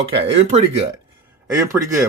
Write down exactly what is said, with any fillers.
Okay, it's been pretty good. It's been pretty good.